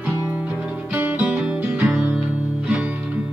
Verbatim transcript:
(no speech)